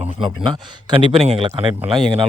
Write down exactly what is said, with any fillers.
அப்படின்னா கண்டிப்பாக நீங்கள் எங்களை கனெக்ட் பண்ணலாம். எங்களால்